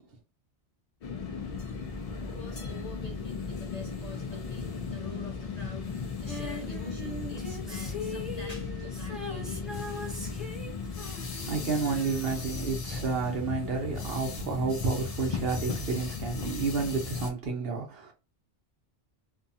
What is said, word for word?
Because the moment is the best possible way. The roar of the crowd, the shared emotion, it's man sometimes you can't really. I can only imagine. It's a reminder of how powerful shared experience can be, even with something uh,